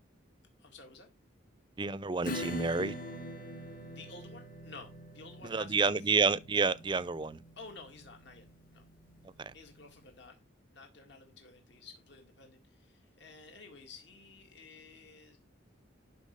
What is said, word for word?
I'm sorry, what was that? The younger one, is he married? The older one? No. The older one No, has the a younger the young the young the younger one. Oh, no, he's not. Not yet. No. Okay. He has a girlfriend, but not not they're not living together. He's completely independent. And anyways, he is